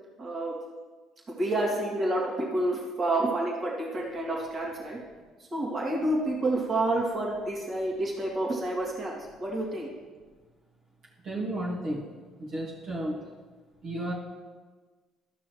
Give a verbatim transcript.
uh, we are seeing a lot of people fa- falling for different kind of scams, right? So why do people fall for this uh, this type of cyber scams? What do you think? Tell me one thing. Just um, you are